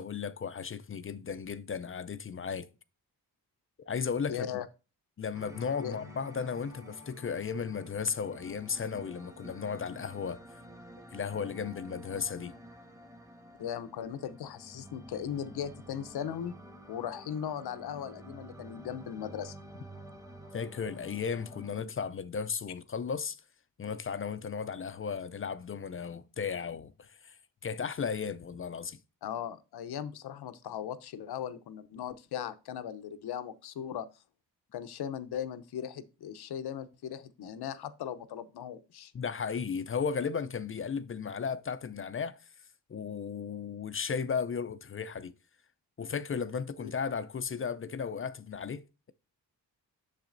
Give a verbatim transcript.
بقول لك وحشتني جدا جدا قعدتي معاك. عايز اقول لك لما يا لما بنقعد مع بعض انا وانت بفتكر ايام المدرسة وايام ثانوي لما كنا بنقعد على القهوة، القهوة اللي جنب المدرسة دي. يا مكالمتك دي حسسني كأني رجعت تاني ثانوي، ورايحين نقعد على القهوة القديمة اللي كانت جنب المدرسة. فاكر الايام كنا نطلع من الدرس ونخلص ونطلع انا وانت نقعد على القهوة نلعب دومنا وبتاع و... كانت احلى ايام والله العظيم. اه، ايام بصراحة ما تتعوضش. القهوة اللي كنا بنقعد فيها على الكنبة اللي رجليها مكسورة، كان الشاي من دايما في ريحة الشاي دايما في ريحة نعناع حتى لو ما طلبناهوش. ده حقيقي، هو غالبا كان بيقلب بالمعلقة بتاعت النعناع و- والشاي بقى بيلقط الريحة دي. وفاكر لما انت كنت قاعد على الكرسي ده قبل كده وقعت من عليه.